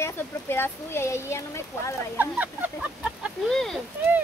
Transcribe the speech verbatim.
Ya soy propiedad suya y allí ya no me cuadra ya.